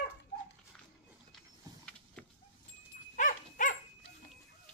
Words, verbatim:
(no speech)